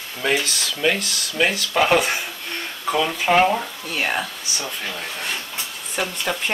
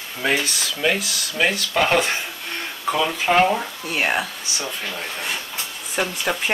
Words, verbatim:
Maize, maize, maize powder, corn flour? Yeah. Something like that. Some stuff.